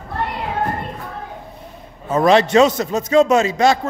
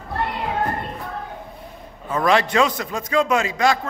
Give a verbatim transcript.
All right, Joseph, let's go, buddy. Backward.